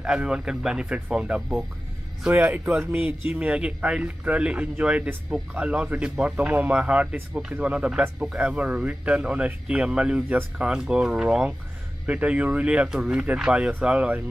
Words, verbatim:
everyone can benefit from the book. So yeah, it was me, Jimmy again. I literally enjoyed this book a lot with the bottom of my heart. This book is one of the best book ever written on H T M L. You just can't go wrong with it. You really have to read it by yourself. I mean,